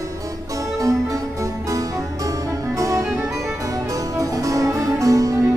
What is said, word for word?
(no speech)